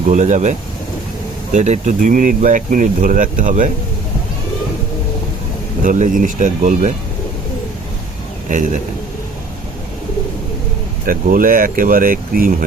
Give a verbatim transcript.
গলে যাবে। তো এটা একটু দুই মিনিট বা এক মিনিট ধরে রাখতে হবে, ধরলে জিনিসটা গলবে। এই যে দেখেন, এটা গলে একেবারে ক্রিম হয়ে